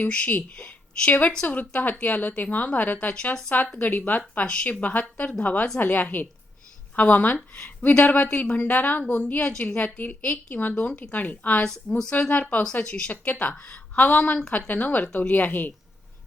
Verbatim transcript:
दिवशी शेवटचं वृत्त हाती आलं तेव्हा भारताच्या सात गडी बाद पाचशे बहात्तर धावा झाल्या आहेत. हवामान. विदर्भातील भंडारा गोंदिया जिल्ह्यातील एक किंवा दोन ठिकाणी आज मुसळधार पावसाची शक्यता हवामान खात्यानं वर्तवली आहे.